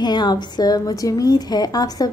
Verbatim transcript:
हैं आप सब। मुझे उम्मीद है आप सब